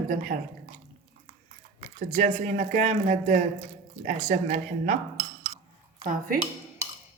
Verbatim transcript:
نبدا نحرك تتجانس لينا كامل هاد الاعشاب مع الحنه صافي.